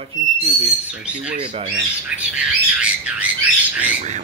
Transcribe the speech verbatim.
Watching Scooby, don't you worry about him.